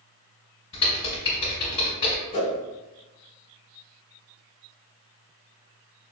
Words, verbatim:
(no speech)